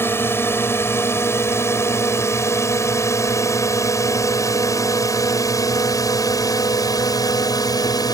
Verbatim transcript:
(no speech)